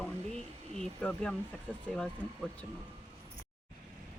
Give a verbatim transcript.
ఉండి ఈ programme success చేయవలసింది కోరుచున్నాను.